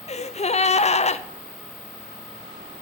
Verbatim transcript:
(no speech)